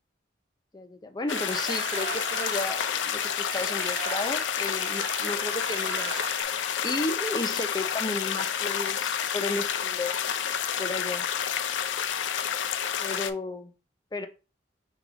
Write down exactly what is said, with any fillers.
Ya, ya, ya. Bueno, pero sí, creo que por allá, lo que tú estás diciendo de Prado, eh, no, no creo que tiene lado. Y, y sé que también hay más planes por el estilo por allá. Pero, pero